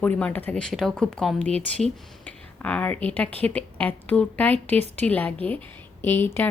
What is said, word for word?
পরিমাণটা থাকে সেটাও খুব কম দিয়েছি। আর এটা খেতে এতটাই টেস্টি লাগে, এইটা